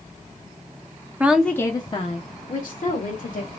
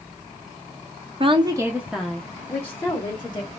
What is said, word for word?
Phronsie gave a sigh, which still went to Dick